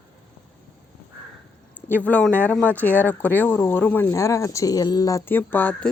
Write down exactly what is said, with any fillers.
இவ்வளோ நேரமாச்சு, ஏறக்குறைய ஒரு ஒரு மணி நேரம் ஆச்சு. எல்லாத்தையும் பார்த்து